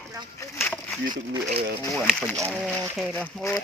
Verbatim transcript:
Gì tụi lựa ô anh phần ỏng. Ok rồi, ô